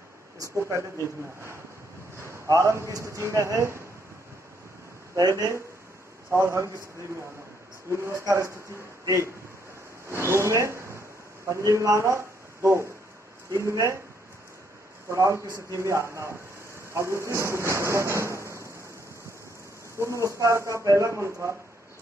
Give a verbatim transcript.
इसको पहले देखना है। हारन की स्थिति में है, पहले सावधान की स्थिति में आना। सूर्य नमस्कार स्थिति एक, दो में पंजे मिलाना, दो, तीन में प्रणाम की स्थिति में आना। अब सूर्य नमस्कार का पहला मंत्र